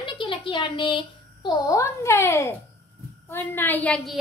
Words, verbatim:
කියලා කියන්නේ පොංගල්. ඔන්න අයියා